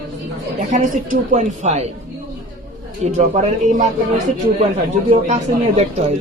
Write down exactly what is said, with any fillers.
এখানে হচ্ছে two point five, এই ড্রপারের এই মার্কটা হচ্ছে টু পয়েন্ট ফাইভ, যদিও কাছে নিয়ে দেখতে হয়।